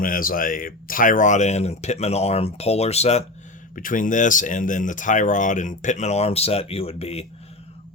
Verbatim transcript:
as a tie rod end and pitman arm puller set. Between this and then the tie rod and pitman arm set, you would be